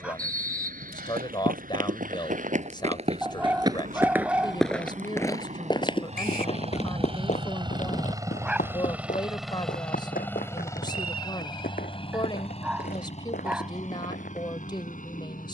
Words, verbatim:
runners started off downhill in a southeasterly direction. Completed as new instruments for entering upon gainful employment or of later progress in the pursuit of learning, according as pupils do not or do remain